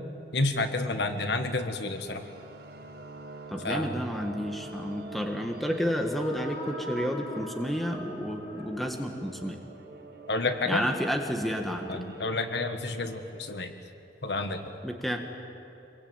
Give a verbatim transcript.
يمشي مع الجزمه اللي عندي. انا عندي جزمه سوداء بصراحه. طب ف جامد ده، انا ما عنديش، فمضطر انا مضطر كده ازود عليك كوتش رياضي ب خمسمية و- وجزمه ب خمسمية، اقول لك يعني حاجه انا في ألف زياده عندي. اقول لك حاجه، مفيش جزمه ب خمسمية. خد عندك بقى. بكام؟